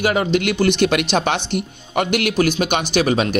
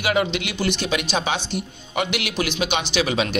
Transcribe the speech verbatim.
और दिल्ली पुलिस की परीक्षा पास की और दिल्ली पुलिस में कांस्टेबल बन गए।